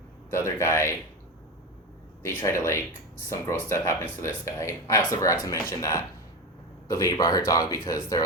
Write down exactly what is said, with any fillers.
the other guy, they try to, like, some gross stuff happens to this guy. I also forgot to mention that the lady brought her dog because they're